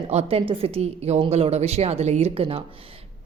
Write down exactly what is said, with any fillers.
authenticity உங்களோட விஷயம் அதில் இருக்குன்னா